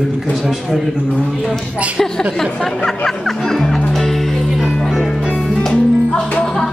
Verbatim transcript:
Because I started on the wrong key.